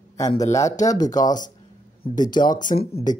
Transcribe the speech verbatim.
and the latter because digoxin